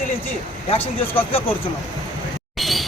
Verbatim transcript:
పరిశీలించి యాక్షన్ తీసుకోవాల్సిందిగా కోరుతున్నాం.